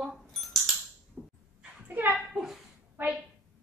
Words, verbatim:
Pick it up. Wait.